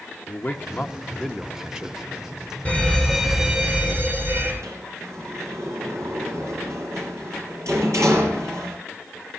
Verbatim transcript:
You wake him up, meglio, succede.